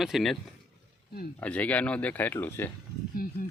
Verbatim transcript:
નથી ને આ જગ્યા ન દેખાય એટલું છે